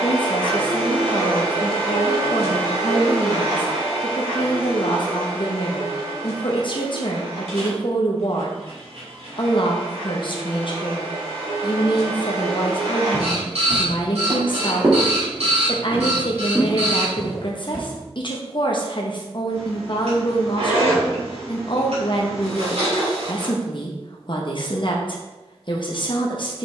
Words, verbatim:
Princess was sending forward from the island corner of Halloweenhouse to proclaim the loss of the mirror, and for its return a beautiful reward. A lock of her strange hair. "You mean," said the wise old man, smiling to himself, "that I may take the mirror back to the princess?" Each, of course, had his own invaluable nostril, and all went with it. Presently, while they slept, there was a sound of